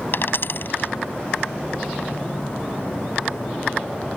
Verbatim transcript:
(no speech)